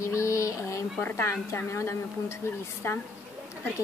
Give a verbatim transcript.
importanti, almeno dal mio punto di vista, perché